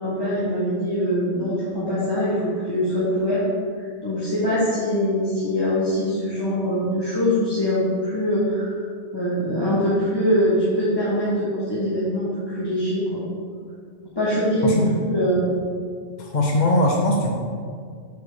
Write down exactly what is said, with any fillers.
Mon père, il m'avait dit: «Heu, non, tu prends pas ça, il faut que tu sois couvert». Donc je sais pas si s'il y a aussi ce genre, heu, de choses où c'est un peu plus, heu heu, un peu plus, heu, tu peux te permettre de porter des vêtements un peu plus légers, quoi. Pour pas choquer non Franchement plus, heu franchement, heu, je pense que tu